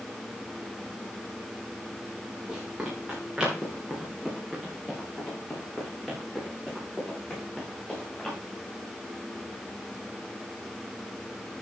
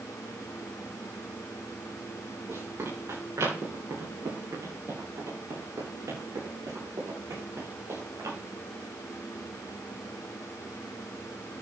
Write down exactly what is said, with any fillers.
(no speech)